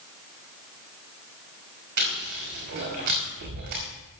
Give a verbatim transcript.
(no speech)